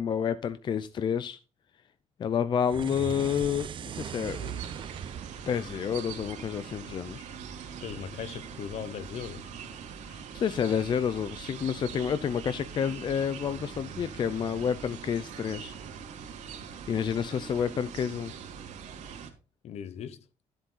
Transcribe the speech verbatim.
uma Weapon Case três, ela vale, não sei se é dez euros ou alguma coisa assim do género. Tens uma caixa que vale dez euros? Não sei se é dez euros ou cinco, mas eu tenho, eu tenho uma caixa que é, é, vale bastante dinheiro, que é uma Weapon Case três. Imagina se fosse a Weapon Case um. Ainda existe?